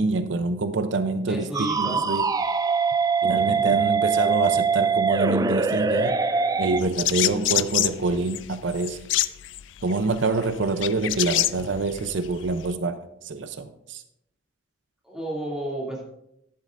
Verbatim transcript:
niña con un comportamiento Es tu distinto al hijo. suyo, finalmente han empezado a aceptar cómodamente esta idea y el verdadero cuerpo de Pauline aparece, como un macabro recordatorio de que la verdad a veces se burla en voz baja de las sombras. Oh, pues